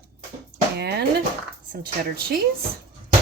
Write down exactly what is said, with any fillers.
and some cheddar cheese.